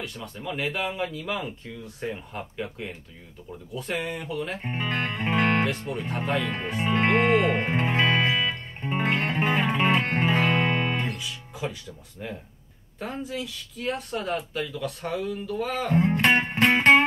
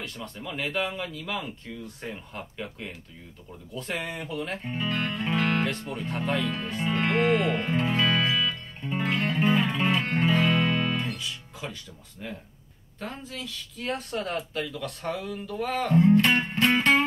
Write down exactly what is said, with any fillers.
してますね。まあ値段がにまんきゅうせんはっぴゃくえんというところでごせんえんほどねレスポール高いんですけど、うん、しっかりしてますね。断然弾きやすさだったりとかサウンドは